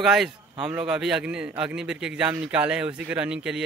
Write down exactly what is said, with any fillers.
guys हम लोग अभी अग्नि अग्निवीर के एग्जाम निकाले हैं, उसी के रनिंग के लिए